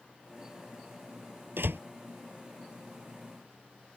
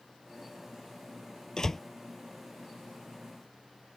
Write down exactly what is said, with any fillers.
(no speech)